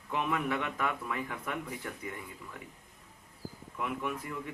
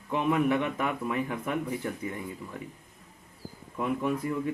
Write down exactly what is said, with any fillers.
Common लगातार तुम्हारी हर साल वही चलती रहेंगी तुम्हारी। कौन कौन सी होगी